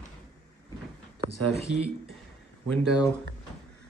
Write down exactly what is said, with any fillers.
Does have heat, window,